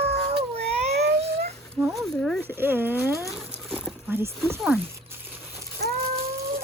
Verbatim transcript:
Oh, there's N. What is this one?